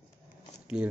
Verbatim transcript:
clear